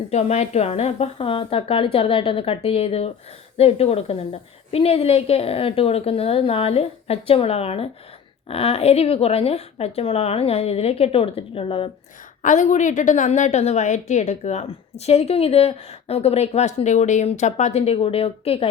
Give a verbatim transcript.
Tomato ആണ്. അപ്പോൾ തക്കാളി ചെറുതായിട്ടൊന്ന് കട്ട് ചെയ്ത് ഇത് ഇട്ട് കൊടുക്കുന്നുണ്ട്. പിന്നെ ഇതിലേക്ക് ഇട്ട് കൊടുക്കുന്നത് നാല് പച്ചമുളകാണ്. എരിവ് കുറഞ്ഞ പച്ചമുളകാണ് ഞാൻ ഇതിലേക്ക് ഇട്ട് കൊടുത്തിട്ടുള്ളത്. അതും കൂടി ഇട്ടിട്ട് നന്നായിട്ടൊന്ന് വഴറ്റിയെടുക്കുക. ശരിക്കും ഇത് നമുക്ക് ബ്രേക്ക്ഫാസ്റ്റിൻ്റെ കൂടെയും ചപ്പാത്തിൻ്റെ കൂടെയും ഒക്കെ